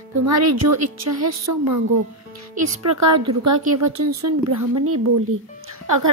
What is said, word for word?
तुम्हारी जो इच्छा है सो मांगो। इस प्रकार दुर्गा के वचन सुन ब्राह्मणी बोली, अगर